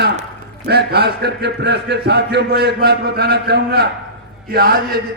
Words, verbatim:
मैं खास करके प्रेस के साथियों को एक बात बताना चाहूंगा कि आज ये